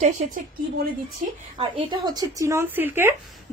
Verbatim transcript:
এসেছে কি বলে দিচ্ছি। আর এটা হচ্ছে চিনন সিল্কের